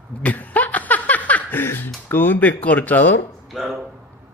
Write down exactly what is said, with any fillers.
¿Con un descorchador? Claro.